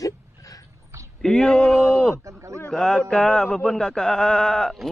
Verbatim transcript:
Iyo, kakak, babon kakak.